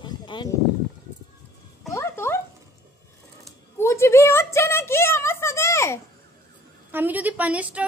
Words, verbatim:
কুচবি হচ্ছে নাকি আমার সাথে? আমি যদি পানিশটা